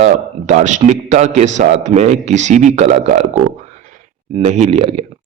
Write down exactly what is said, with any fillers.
दार्शनिकता के साथ में किसी भी कलाकार को नहीं लिया गया।